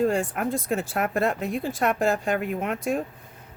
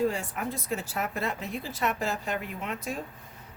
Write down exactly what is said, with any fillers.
is I'm just going to chop it up. Now you can chop it up however you want to,